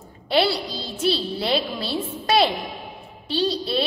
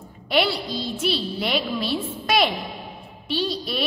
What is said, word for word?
L E G, leg means pale. T A